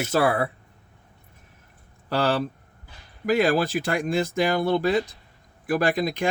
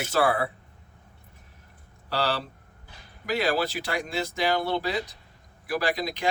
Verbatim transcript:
are. Um, but yeah, once you tighten this down a little bit, go back in the cab.